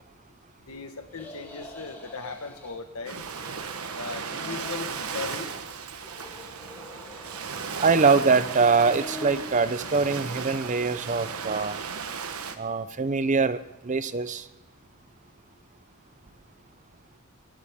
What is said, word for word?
The subtle changes uh, that happens over time, uh, individual discovery. I love that. Uh, it's like uh, discovering hidden layers of uh, uh, familiar places.